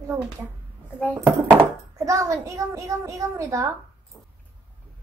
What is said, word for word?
이거 먹자. 그래. 그 다음은 이거, 이거, 이겁니다.